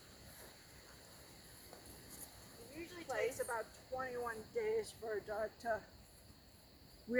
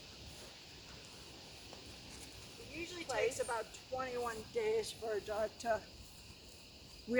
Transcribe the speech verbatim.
It usually takes about twenty-one days for a dog to